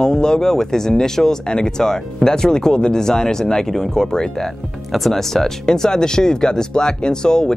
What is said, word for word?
own logo with his initials and a guitar. That's really cool of the designers at Nike to incorporate that. That's a nice touch. Inside the shoe, you've got this black insole, which